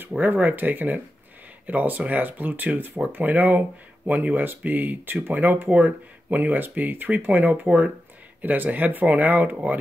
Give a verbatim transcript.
wherever I've taken it. It also has Bluetooth four point oh, one U S B two point oh port, one U S B three point oh port. It has a headphone out, audio